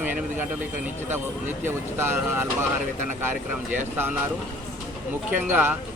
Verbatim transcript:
ఎనిమిది గంటలు ఇక్కడ నిత్య నిత్య ఉచిత అల్పాహార వితరణ కార్యక్రమం చేస్తూ ఉన్నారు. ముఖ్యంగా